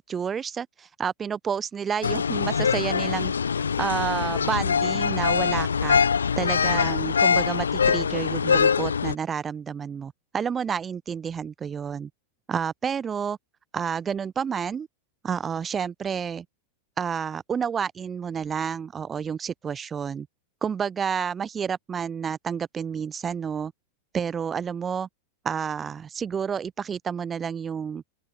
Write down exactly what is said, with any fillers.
pictures, ah, pino-post nila yung masasaya nilang, ah, bonding na wala ka. Talagang kumbaga mati-trigger yung lungkot na nararamdaman mo. Alam mo naiintindihan ko yun. Ah, pero, ah, ganun pa man, oo, siyempre, ah, unawain mo na lang, oo, yung sitwasyon. Kumbaga mahirap man na tanggapin minsan 'no, pero alam mo, ah, siguro ipakita mo na lang yung